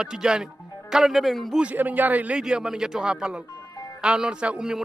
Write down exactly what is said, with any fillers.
tijani kala nde ɓe mbuusi eɓe jaara e leydi e maɓe jetto ha pallal an noon sa ummi